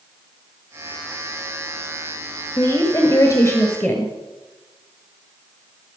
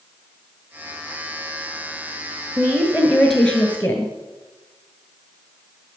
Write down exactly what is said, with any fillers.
Fleas and irritation of skin.